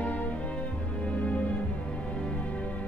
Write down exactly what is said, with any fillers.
(no speech)